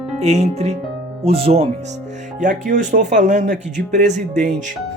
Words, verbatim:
entre os homens. E aqui eu estou falando aqui de presidente